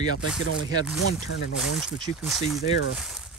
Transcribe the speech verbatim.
I think it only had one turning orange, but you can see there